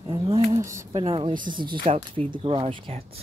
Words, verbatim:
And last but not least, this is just out to feed the garage cats.